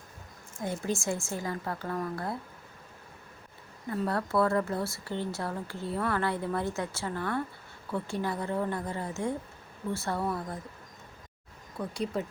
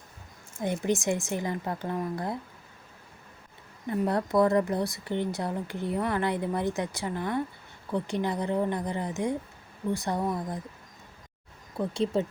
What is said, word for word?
அதை எப்படி சரி செய்யலான்னு பார்க்கலாம் வாங்க. நம்ம போடுற ப்ளவுஸ் கிழிஞ்சாலும் கிழியும், ஆனால் இது மாதிரி தைச்சோன்னா கொக்கி நகரோ நகராது, லூஸாகவும் ஆகாது. கொக்கி பட்